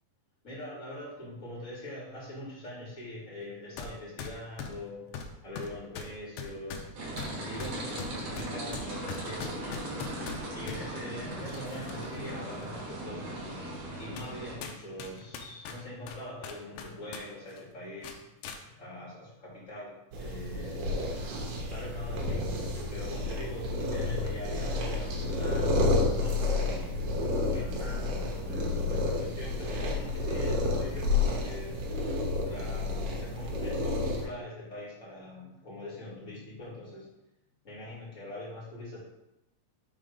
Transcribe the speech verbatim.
Mira, la verdad, como como te decía, hace muchos años sí eh, estaba investigando, averiguando precios, y bueno, acá me ofrecieron mucho, y en ese, en ese momento no quería pagar muchos costos, y no había muchos, no se encontraba tal vez muchos vuelos a este país, a, a su capital. Eh, y tal vez no lo había, pero como te digo, inicialmente ya había calculado lo que era. La cuestión es posible porque la, es muy, es muy popular este país para, como destino turístico, entonces me imagino que al haber más turistas